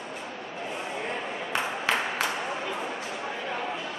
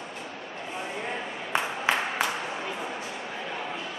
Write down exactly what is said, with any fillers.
(no speech)